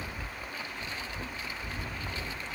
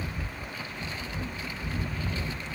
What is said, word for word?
(no speech)